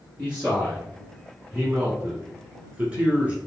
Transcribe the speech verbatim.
He sighed. He melted. The tears